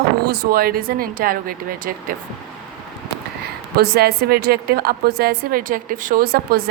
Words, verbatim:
whose word is an interrogative adjective. Possessive adjective. A possessive adjective shows a possessive